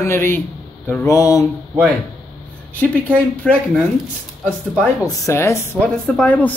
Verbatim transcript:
the wrong way. She became pregnant, as the Bible says. What does the Bible say?